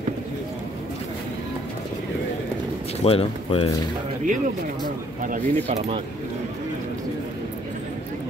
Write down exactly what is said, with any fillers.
Bueno, pues... ¿Para bien o para mal? Para bien y para mal.